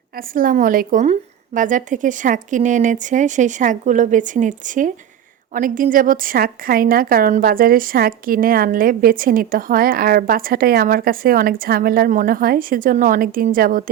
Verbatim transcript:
আসসালামু আলাইকুম। বাজার থেকে শাক কিনে এনেছে, সেই শাকগুলো বেছে নিচ্ছি। অনেক দিন যাবৎ শাক খাই না, কারণ বাজারের শাক কিনে আনলে বেছে নিতে হয়, আর বাছাটাই আমার কাছে অনেক ঝামেলার মনে হয়। সেজন্য অনেক দিন যাবত